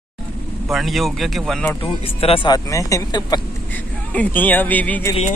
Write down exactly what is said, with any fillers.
बन ये हो गया कि वन और टू इस तरह साथ में मियाँ बीवी के लिए